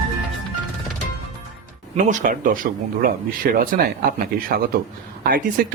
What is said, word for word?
নমস্কার দর্শক বন্ধুরা, বিশ্বের রচনায় আপনাকে স্বাগত। IT sector